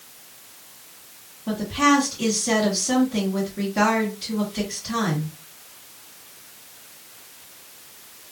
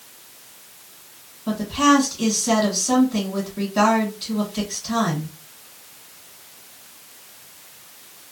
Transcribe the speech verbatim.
But the past is said of something with regard to a fixed time.